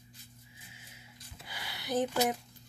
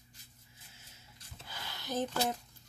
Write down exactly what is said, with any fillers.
Ipep